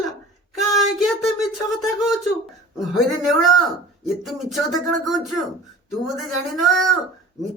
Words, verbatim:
କାହିଁକି ଏତେ ମିଛ କଥା କହୁଛୁ? ହଇରେ ନେଉଳ, ଏତେ ମିଛ କଥା କଣ କହୁଛୁ? ତୁ ବୋଧେ ଜାଣିନ